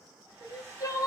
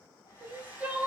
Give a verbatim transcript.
(no speech)